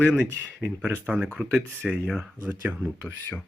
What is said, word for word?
Він перестане крутитися і я затягну то все.